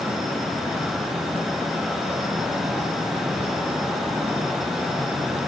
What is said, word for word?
(no speech)